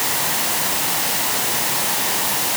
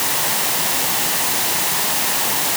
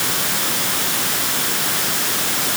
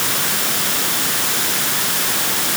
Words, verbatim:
(no speech)